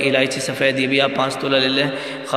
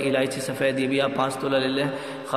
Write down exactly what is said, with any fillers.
इलायची सफ़ेद ये भी आप पाँच तोला ले लें।